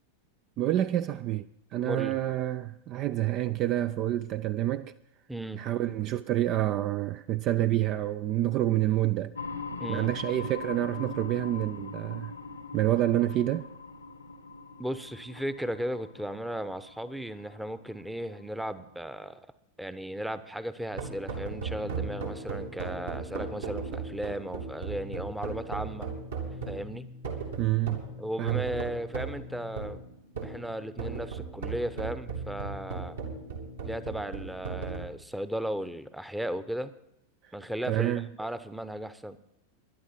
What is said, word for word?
بقول لك يا صاحبي، انا قول لي. قاعد زهقان كده فقلت اكلمك. امم نحاول نشوف طريقة نتسلى بيها او نخرج من المود ده. ما امم عندكش اي فكرة نعرف نخرج بيها من ال- من الوضع اللي انا فيه ده؟ بص، في فكرة كده كنت بعملها مع أصحابي إن إحنا ممكن إيه نلعب، آه، يعني نلعب حاجة فيها أسئلة، فاهم؟ نشغل دماغ مثلا، كأسألك مثلا في أفلام أو في أغاني أو معلومات عامة، فاهمني؟ امم فاهمك. وبما فاهم أنت، إحنا الاتنين نفس الكلية، فاهم؟ ف ليها تبع ال- الصيدلة والأحياء وكده، ما نخليها في ال- تمام. معانا في المنهج أحسن.